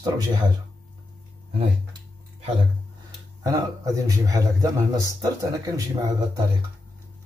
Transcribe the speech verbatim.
تضرب شي حاجه هنايا بحال هكا. انا غادي نمشي بحال هكذا، مهما سطرت انا كنمشي مع هذه الطريقه.